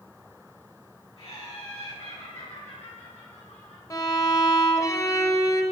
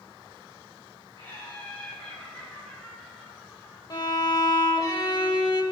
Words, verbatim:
(no speech)